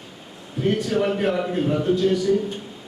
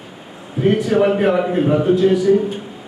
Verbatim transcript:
three seventy article రద్దు చేసి